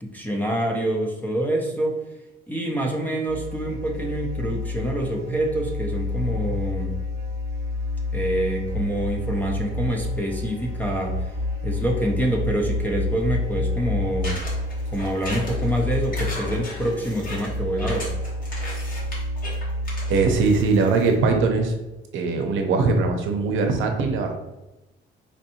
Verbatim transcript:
diccionarios, todo esto, y más o menos tuve un pequeño introducción a los objetos, que son como, eh, como información como específica, es lo que entiendo, pero si querés vos me puedes como, como hablar un poco más de eso, porque es el próximo tema que voy a ver. Eh, sí, sí, la verdad que Python es eh, un lenguaje de programación muy versátil. La,